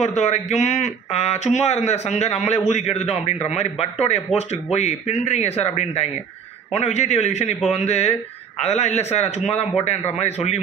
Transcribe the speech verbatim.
பொறுத்த வரைக்கும் சும்மா இருந்த சங்கம் நம்மளே ஊதிக்கு எடுத்துட்டோம் அப்படின்ற மாதிரி பட்டோடைய போஸ்ட்டுக்கு போய் பின்றீங்க சார் அப்படின்ட்டாங்க. உடனே விஜய் டிவி விஷன் இப்போ வந்து அதெல்லாம் இல்லை சார் நான் சும்மா தான் போட்டேன்ற மாதிரி சொல்லி